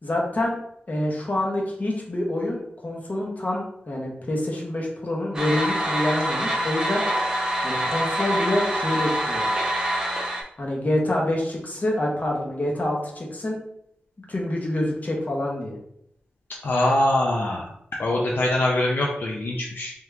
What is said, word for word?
Zaten e, şu andaki hiçbir oyun konsolun tam, yani PlayStation beş Pro'nun verimini kullanmamış. O yüzden yani konsol bile şey bekliyor. Hani G T A beş çıksın, ay pardon G T A altı çıksın, tüm gücü gözükecek falan diye. Aa, bak o detaydan haberim yoktu. İlginçmiş.